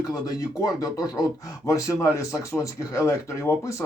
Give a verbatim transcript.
викладені корди, отож от в арсеналі саксонських електорів описано,